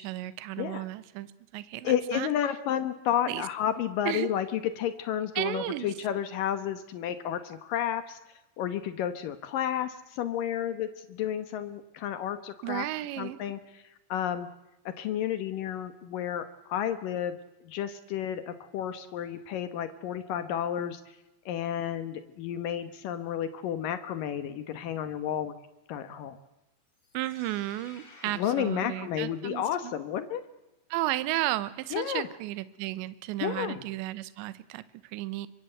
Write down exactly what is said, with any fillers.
Each other accountable Yeah. in that sense, it's like, "Hey, I let's not isn't that a fun thought? A waste" hobby buddy, like, you could take turns going over It to each is! other's houses to make arts and crafts, or you could go to a class somewhere that's doing some kinda arts or crafts or Right. something. Um, a community near where I live just did a course where you paid, like, forty-five dollars and you made some really cool macrame that you could hang on your wall when you got it home. Mhm. Learning Absolutely, macrame that would be sounds awesome, wouldn't it? Oh, I know. It's such a Yeah. creative thing and to know how to Yeah. do that as well, I think that'd be pretty neat.